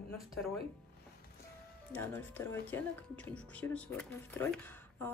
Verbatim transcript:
ноль второй. Да, ноль второй оттенок, ничего не фокусируется, вот ноль второй.